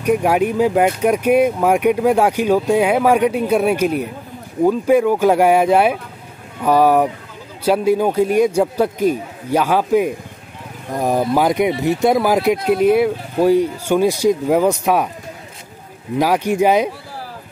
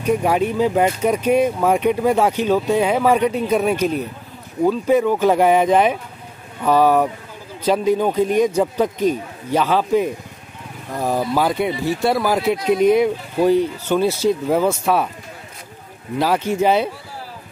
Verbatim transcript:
के गाड़ी में बैठ कर के मार्केट में दाखिल होते हैं मार्केटिंग करने के लिए, उन पे रोक लगाया जाए आ, चंद दिनों के लिए, जब तक कि यहाँ पे आ, मार्केट भीतर मार्केट के लिए कोई सुनिश्चित व्यवस्था ना की जाए।